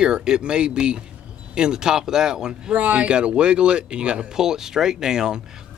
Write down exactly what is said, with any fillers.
here, it may be in the top of that one. Right. You got to wiggle it, and you right. got to pull it straight down.